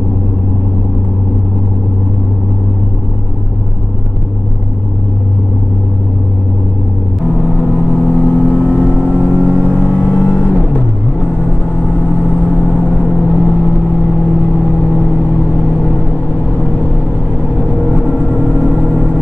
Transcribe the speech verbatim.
(no speech)